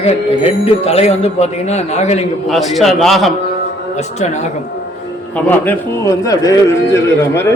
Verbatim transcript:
ரெண்டு தலை வந்து பார்த்தீங்கன்னா நாகலிங்க பூ, அஷ்ட நாகம், அஷ்ட நாகம். அப்போ அப்படியே பூ வந்து அப்படியே விரிஞ்சிருக்கிற மாதிரி